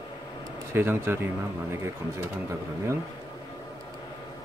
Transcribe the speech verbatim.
세 장짜리만 만약에 검색을 한다 그러면